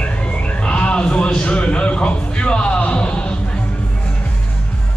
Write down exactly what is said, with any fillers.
Ah, so ist schön, ne? Kopf über.